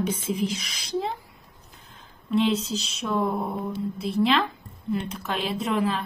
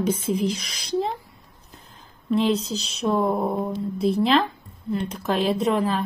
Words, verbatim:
без вишня. У меня есть еще дыня, она такая ядреная.